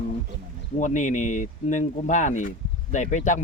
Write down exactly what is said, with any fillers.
ตัวนั้นงวดนี้นี่หนึ่งกุมภาพันธ์นี่ได้ไปจัก